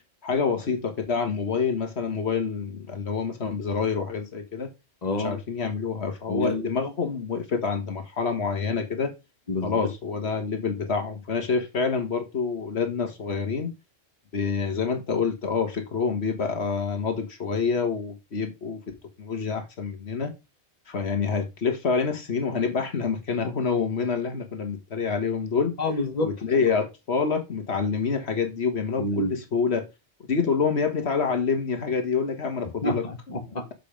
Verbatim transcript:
حاجة بسيطة كده على الموبايل مثلًا، موبايل اللي هو مثلًا بزراير وحاجات زي كده، مش آه. عارفين يعملوها، فهو جميل. دماغهم وقفت عند مرحلة معيّنة كده، بالضبط. خلاص هو ده الlevel بتاعهم، فأنا شايف فعلًا برضه ولادنا الصغيّرين ب زي ما أنت قُلت آه، فكرهم بيبقى ناضج شوية وبيبقوا في التكنولوجيا أحسن مننا، فيعني هتلِف علينا السنين وهنبقى إحنا مكان أبونا وأمنا اللي إحنا كنا بنتريق عليهم دول، آه بالضبط. وتلاقي أطفالك متعلمين الحاجات دي وبيعملوها إمم. بكل سهولة، وتيجي تقول لهم يا ابني تعالَ علّمني الحاجة دي، يقول لك يا عم أنا فاضي لك.